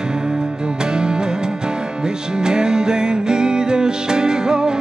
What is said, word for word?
的温柔，每次面对你的时候